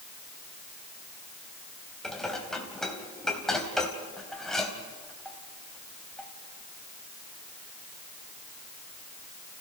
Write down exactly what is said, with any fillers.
(no speech)